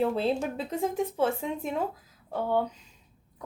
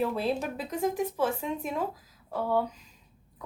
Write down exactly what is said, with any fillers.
your way, but because of this person's, you know, uh,